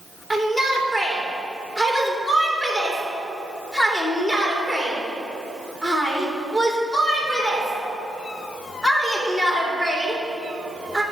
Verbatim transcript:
I'm not afraid. I was born for this. I am not afraid. I was born for this. I am not afraid.